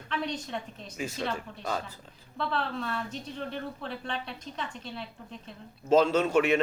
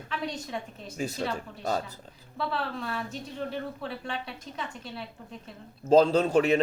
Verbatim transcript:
আমি রিসরা থেকে এসেছি, শ্রীরামপুর রিসরা। বাবা জিটি রোডের উপরে ফ্ল্যাটটা ঠিক আছে কিনা একটু দেখেন। বন্ধন করিয়ে